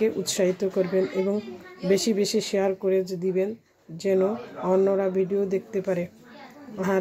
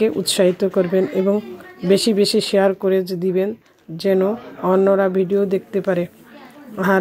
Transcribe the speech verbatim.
কে উৎসাহিত করবেন এবং বেশি বেশি শেয়ার করে দিবেন যেন অন্যরা ভিডিও দেখতে পারে। আর